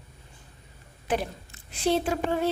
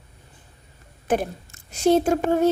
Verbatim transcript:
ഉത്തരം ക്ഷേത്രപ്രവേശനം